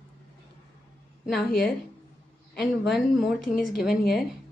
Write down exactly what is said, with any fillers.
Now here, and one more thing is given here,